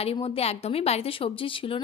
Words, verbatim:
বাড়ির মধ্যে একদমই বাড়িতে সবজি ছিল না।